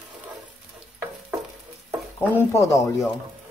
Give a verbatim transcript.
con un po' d'olio.